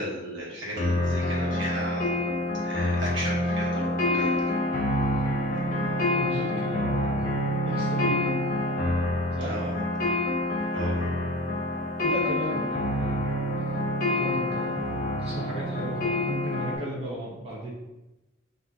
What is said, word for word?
ال الحاجات اللي زي كده فيها آآ أكشن وفيها ضرب وكده. آه، آه. لأ تمام. تسمع حاجات حلوة، ممكن نبقى نتكلم بقى بعدين.